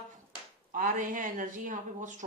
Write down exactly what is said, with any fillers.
आ रहे हैं, एनर्जी यहाँ पे बहुत स्ट्रॉन्ग